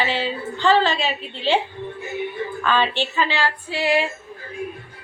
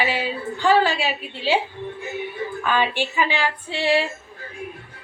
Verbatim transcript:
মানে ভালো লাগে আর কি দিলে। আর এখানে আছে